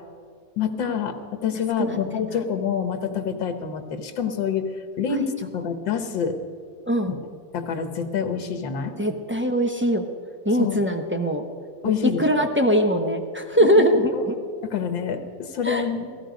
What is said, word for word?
また私はドライチョコもまた食べたいと思ってる。しかもそういうリンツとかが出す、うん、だから絶対美味しいじゃない？絶対美味しいよ。リンツなんてもういくらあってもいいもんね。だからね、それ